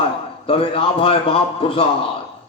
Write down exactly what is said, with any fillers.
তবে নাম হয় মহাপ্রসাদ।